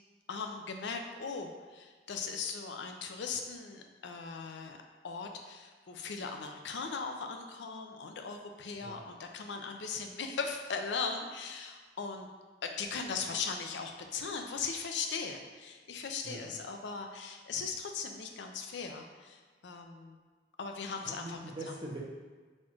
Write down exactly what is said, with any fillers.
haben gemerkt, oh, das ist so ein Touristenort, äh, wo viele Amerikaner auch ankommen und Europäer, ja. Und da kann man ein bisschen mehr verlangen und die können das wahrscheinlich auch bezahlen, was ich verstehe. Ich verstehe ja. es, aber es ist trotzdem nicht ganz fair. Ähm, aber wir haben es einfach bezahlt.